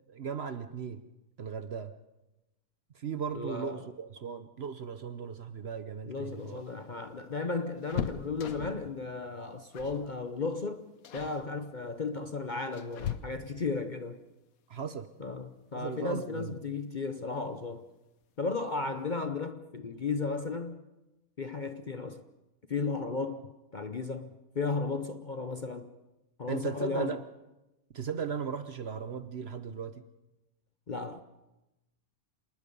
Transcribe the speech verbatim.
جامعة الاتنين الغردقة. في برضه الأقصر لا، وأسوان. الأقصر وأسوان دول يا صاحبي بقى جمال تاني الأقصر وأسوان بصراحة. احنا دايما دايما كانوا بيقولوا لنا زمان إن أسوان أو الأقصر فيها مش عارف تلت آثار العالم وحاجات كتيرة كده. حصل. ف- حصل ففي ناس في ناس خالص. بتيجي كتير الصراحة أسوان. احنا برضه عندنا عندنا في الجيزة مثلا في حاجات كتيرة مثلا، في الأهرامات بتاع الجيزة، في أهرامات سقارة مثلا. أهرامات أنت سقارة دي تصدق عظمة. لا، تصدق ان انا ما رحتش الاهرامات دي لحد دلوقتي. لا لا،